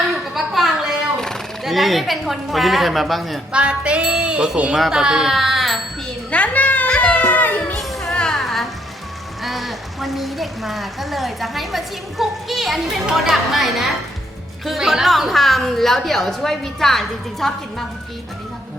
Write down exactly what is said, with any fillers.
อยู่กับป้ากวางเร็วจะได้ไม่เป็นคนแพ้วันนี้มีใครมาบ้างเนี่ยปาร์ตี้ตัวสูงมากปาร์ตี้พิมน่าน่าอยู่นี่ค่ะวันนี้เด็กมาก็เลยจะให้มาชิมคุกกี้อันนี้เป็นโปรดักต์ใหม่นะคือทดลองทำแล้วเดี๋ยวช่วยวิจารณ์จริงๆชอบกินมากคุกกี้ปาร์ตี้ชอบกิน